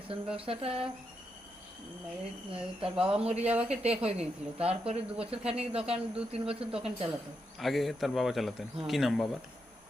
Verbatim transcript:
Ration ব্যবসাটা তার বাবা মরে যাওয়াকে টেক হয়ে গিয়েছিল, তারপরে দু বছর খানিক দোকান দু তিন বছর দোকান চালাতো। আগে তার বাবা চালাতেন, কি নাম বাবার?